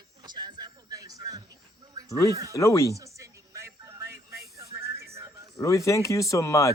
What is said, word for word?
Louis, Louis, Louis, thank you so much.